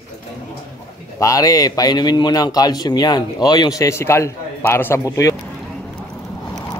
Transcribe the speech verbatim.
Pare, painumin mo ng calcium yan. O, yung sesical. Para sa buto yun.